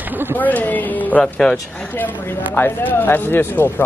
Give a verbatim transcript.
Morning. What up, Coach? I can't breathe out of my nose. I have to do a school pro.